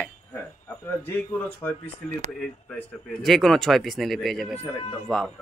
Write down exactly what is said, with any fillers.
হ্যাঁ আপনারা যে কোনো ছয় পিস নিলে এই প্রাইসটা পেয়ে যাবেন, যে কোনো ছয় পিস নিলে পেয়ে যাবেন। ওয়াও।